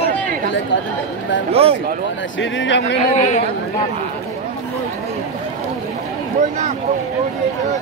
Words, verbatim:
Luôn, đi đi trong lên.